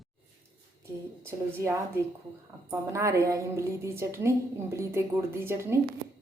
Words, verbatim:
ਤੇ ਚਲੋ ਜੀ ਆਹ ਦੇਖੋ ਆਪਾਂ ਬਣਾ ਰਹੇ ਆ ਇਮਲੀ ਦੀ ਚਟਨੀ, ਇਮਲੀ ਤੇ ਗੁੜ ਦੀ ਚਟਨੀ।